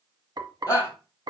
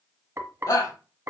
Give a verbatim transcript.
Ah!